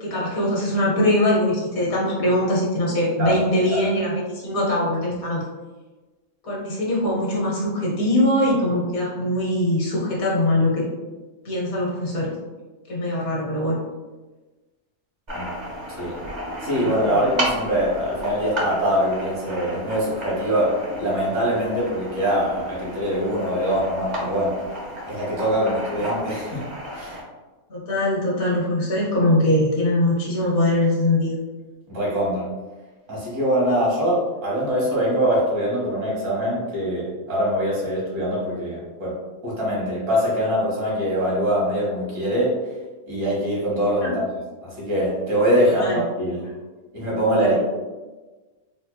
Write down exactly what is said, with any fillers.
Que capaz que vos haces una prueba y vos hiciste de tantas preguntas, hiciste, no sé, Claro, veinte bien y las veinticinco, ta, bueno, tenés esta nota. Con diseño es como mucho más subjetivo y como quedas muy sujeta como a lo que piensan los profesores, que es medio raro, pero bueno. sí. Sí, bueno, la verdad que siempre al final ya está atado a que piense, es medio subjetivo, lamentablemente, porque queda a criterio de uno o de dos, ¿no? Pero bueno, es la que toca como estudiante. Total, total, los profesores como que tienen muchísimo poder en ese sentido. Recontra. Así que bueno, nada, yo hablando de eso vengo estudiando por un examen que ahora me voy a seguir estudiando porque, bueno, justamente pasa que es una persona que evalúa medio como quiere y hay que ir con todos los detalles. Así que te voy dejando Total. y, y me pongo a leer.